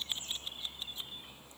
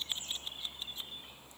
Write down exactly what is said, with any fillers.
(no speech)